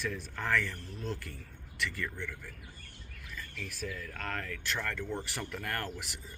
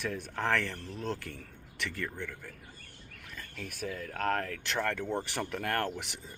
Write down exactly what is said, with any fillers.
says, I am looking to get rid of it. He said, I tried to work something out with